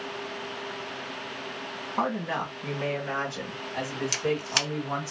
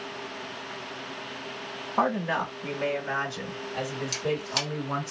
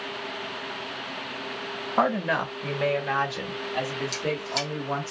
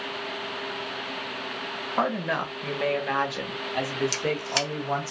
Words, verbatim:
Hard enough, you may imagine, as it is baked only once